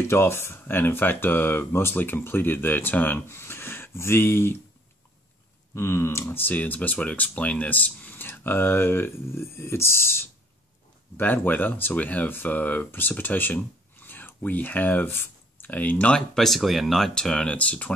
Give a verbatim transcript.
kicked off and in fact uh, mostly completed their turn. The hmm, let's see, it's the best way to explain this. Uh, it's bad weather, so we have uh, precipitation. We have a night, basically a night turn. It's a twenty